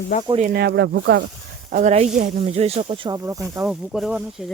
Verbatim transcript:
બાકોડી અને આપણા ભૂકા અગર આવી ગયા તમે જોઈ શકો છો આપણો કંઈક આવો ભૂકો રહેવાનો છે।